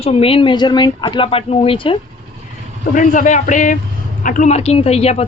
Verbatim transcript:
છો main measurement આટલા પાર્ટનું હોય છે। તો ફ્રેન્ડ્સ હવે આપણે આટલું માર્કિંગ થઈ ગયા